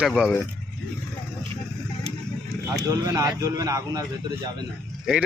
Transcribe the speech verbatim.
ঠিকঠাকভাবে। আর জ্বলবে না, আর জ্বলবে না, আগুন আর ভেতরে যাবে না।